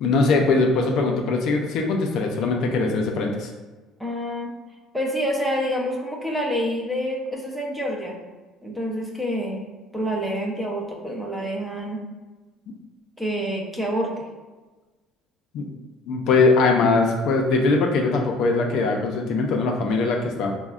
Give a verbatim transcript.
No sé, pues después te pregunto, pero sigue, sigue con tu historia, solamente quería hacer ese paréntesis. Ah, pues sí, o sea, digamos como que la ley de, eso es en Georgia, entonces que por la ley de antiaborto pues no la dejan que, que aborte. Pues además, pues difícil porque ella tampoco es la que da el consentimiento, ¿no? La familia es la que está.